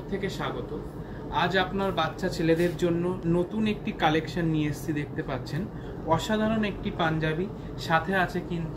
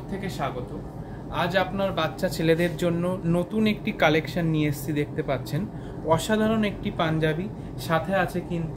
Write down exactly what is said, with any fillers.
থেকে স্বাগত। আজ আপনার বাচ্চা ছেলেদের জন্য নতুন একটি কালেকশন নিয়ে এসেছি, দেখতে পাচ্ছেন অসাধারণ একটি পাঞ্জাবি, সাথে আছে কিন্তু